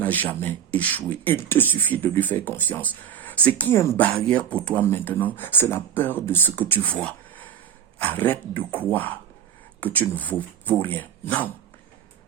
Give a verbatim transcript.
n'a jamais échoué. Il te suffit de lui faire confiance. Ce qui est une barrière pour toi maintenant, c'est la peur de ce que tu vois. Arrête de croire que tu ne vaux, vaux rien. Non.